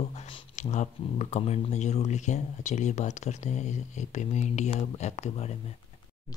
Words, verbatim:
आप कमेंट में ज़रूर लिखें। चलिए बात करते हैं पेमे इंडिया ऐप के बारे में।